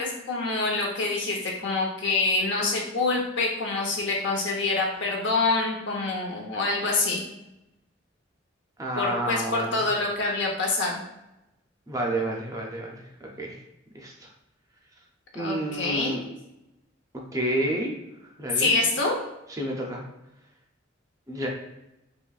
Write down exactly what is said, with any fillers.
Es como lo que dijiste, como que no se culpe, como si le concediera perdón, como o algo así, por, pues Ah, por vale. todo lo que había pasado. Vale, vale, vale, vale. Ok, listo. Ok. Mm, ok, dale. ¿Sigues tú? Sí, me toca. Ya.